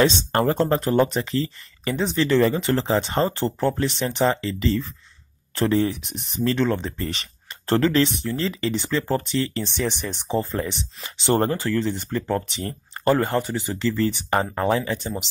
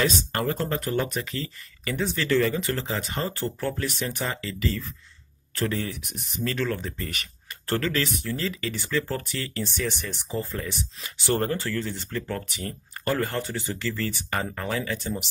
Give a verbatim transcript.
Guys, and welcome back to LogTechie. In this video, we are going to look at how to properly center a div to the middle of the page. To do this, you need a display property in C S S called Flex. So we're going to use the display property. All we have to do is to give it an align item of